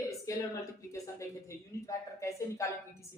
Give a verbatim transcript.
scalar multiplication देखे थे, unit vector कैसे निकालेंगे किसी